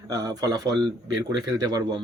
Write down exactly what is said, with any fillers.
ফলাফল বের করে ফেলতে পারবো।